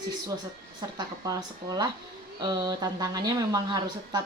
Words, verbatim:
siswa serta kepala sekolah, eh, tantangannya memang harus tetap